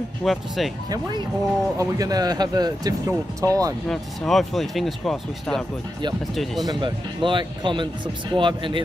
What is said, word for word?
We'll have to see. Can we, or are we going to have a difficult time? We'll have to see. Hopefully, fingers crossed, we start yep. good. Yep. Let's do this. Remember, like, comment, subscribe, and hit